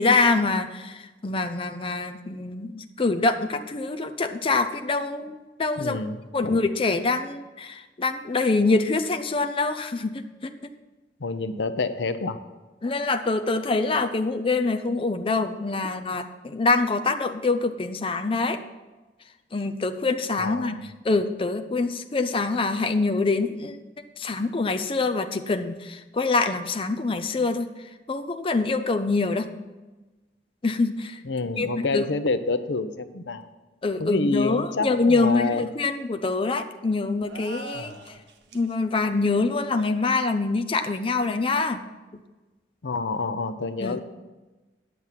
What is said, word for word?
ra mà mà mà mà cử động các thứ nó chậm chạp, cái đâu đâu giống Ừ. một người trẻ đang đang đầy nhiệt huyết thanh xuân đâu. Ôi nhìn tớ tệ thế quá. Nên là tớ tớ thấy là cái vụ game này không ổn đâu, là là đang có tác động tiêu cực đến Sáng đấy. Ừ, tớ khuyên Sáng là À, ừ tớ khuyên khuyên Sáng là hãy nhớ đến Sáng của ngày xưa, và chỉ cần quay lại làm Sáng của ngày xưa thôi, không không cần yêu cầu nhiều đâu. ừ, ok, Em ừ, sẽ để tớ thử xem thế nào. ừ, Thế ừ nhớ thì chắc nhớ nhớ mấy là lời khuyên của tớ đấy, nhớ mấy cái, và, và nhớ luôn là ngày mai là mình đi chạy với nhau đấy nhá. ờ, ờ, ờ, tớ nhớ. Ừ.